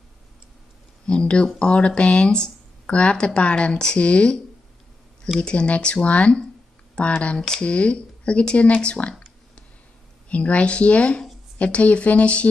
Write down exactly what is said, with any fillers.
and do all the bands. Grab the bottom two, hook it to the next one, bottom two, hook it to the next one. And right here, after you finish here,